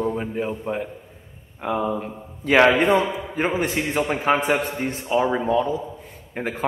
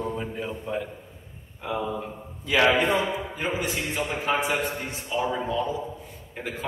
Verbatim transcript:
window, but um, yeah, you don't you don't really see these open concepts. These are remodeled, and the